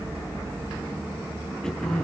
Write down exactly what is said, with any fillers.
(no speech)